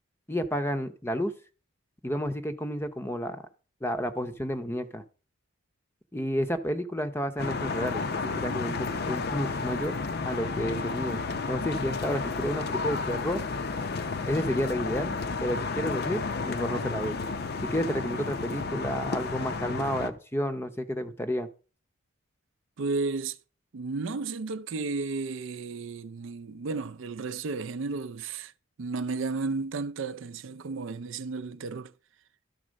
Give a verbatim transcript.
y apagan la luz. Y vamos a decir que ahí comienza como la, la, la posesión demoníaca. Y esa película está basada en hechos reales, así que da como un, un plus mayor a lo que es el mío. No sé si esta hora si quiere una película de terror, ese sería la ideal, pero si quieres dormir, mejor no se la ve. Si quieres te recomiendo otra película, algo más calmado, de acción, no sé qué te gustaría. Pues no siento que, ni- bueno, el resto de géneros no me llaman tanta la atención como viene siendo el terror.